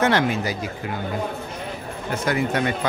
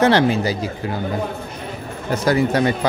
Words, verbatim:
De nem mindegyik különben. De szerintem egy